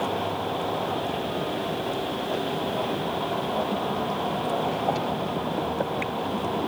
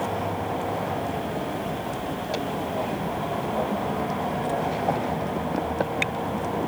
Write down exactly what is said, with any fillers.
(no speech)